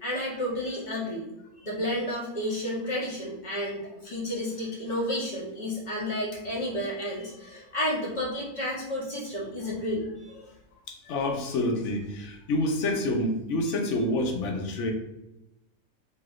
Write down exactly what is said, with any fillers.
And I totally agree. The blend of Asian tradition and futuristic innovation is unlike anywhere else, and the public transport system is a dream. Absolutely. You will set your you will set your watch by the train